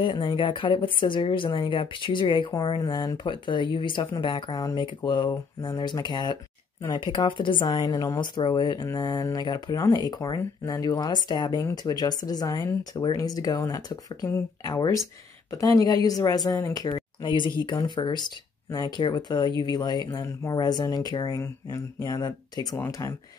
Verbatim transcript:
And then you gotta cut it with scissors, and then you gotta choose your acorn, and then put the U V stuff in the background, make it glow, and then there's my cat. And then I pick off the design and almost throw it, and then I gotta put it on the acorn, and then do a lot of stabbing to adjust the design to where it needs to go, and that took freaking hours. But then you gotta use the resin and cure it. And I use a heat gun first, and then I cure it with the U V light, and then more resin and curing, and yeah, that takes a long time.